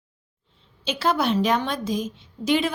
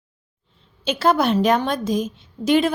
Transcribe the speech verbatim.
एका भांड्यामध्ये दीड